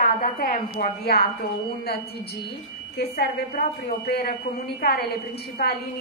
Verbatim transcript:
Ha da tempo avviato un T G che serve proprio per comunicare le principali linee